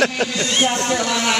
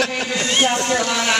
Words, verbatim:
South Carolina.